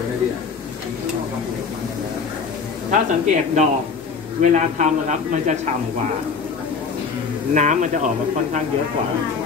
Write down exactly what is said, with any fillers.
ถ้าสังเกตดอกเวลาทำนะครับมันจะฉ่ำกว่าน้ำมันจะออกมาค่อนข้างเยอะกว่า